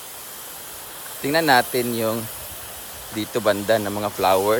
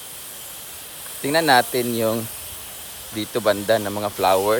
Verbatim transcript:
Tingnan natin yung dito banda ng mga flower.